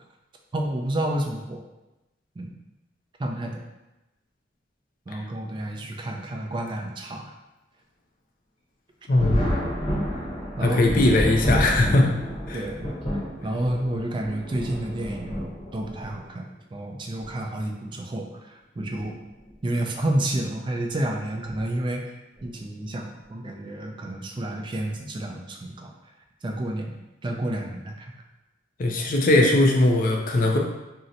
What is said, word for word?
哦，我不知道为什么我嗯看不太懂，然后跟我对象一起去看，看的观感很差。然后那可以避雷一下。对，然后我就感觉最近的电影都不太好看。然后其实我看了好几部之后，我就有点放弃了。我感觉这两年可能因为疫情影响，我感觉可能出来的片子质量不是很高。再过年，再过两年再看看。对，其实这也是为什么我可能会